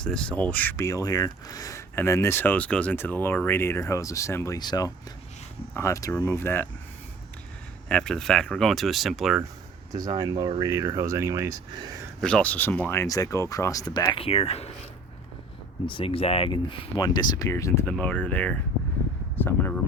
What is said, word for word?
this whole spiel here. And then this hose goes into the lower radiator hose assembly, so I'll have to remove that after the fact. We're going to a simpler design lower radiator hose anyways. There's also some lines that go across the back here and zigzag, and one disappears into the motor there, so I'm going to remove